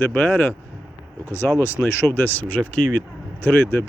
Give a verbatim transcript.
ДБР, оказалось, знайшов десь вже в Києві три ДБР.